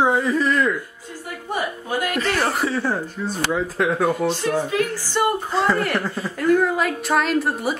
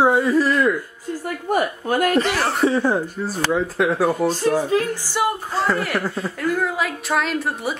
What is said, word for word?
right here. She's like, what? What'd I do? Yeah, she was right there the whole time. She was being so quiet. And we were like trying to look